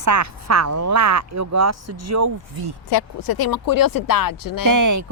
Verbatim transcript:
Falar, eu gosto de ouvir. Você tem uma curiosidade, né? Tem.